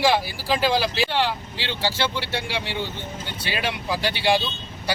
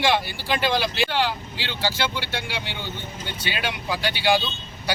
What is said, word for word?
ఎందుకంటే వాళ్ళ పేద మీరు కక్షపూరితంగా మీరు మీరు చేయడం పద్ధతి కాదు.